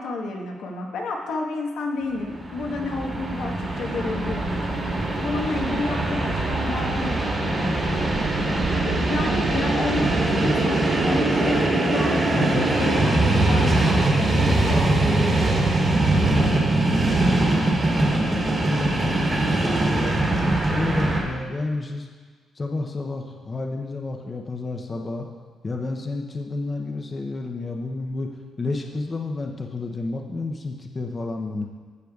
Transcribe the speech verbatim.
aptal yerine koymak. Ben aptal bir insan değilim. Burada ne olduğunu açıkça görebiliyorum. Bununla ilgili yaptığım açıklamalar değil. Sabah sabah halimize bak ya, pazar sabah. Ya ben seni çılgınlar gibi seviyorum ya. Bugün bu leş kızla mı ben takılacağım? Bakmıyor musun tipe falan bunu?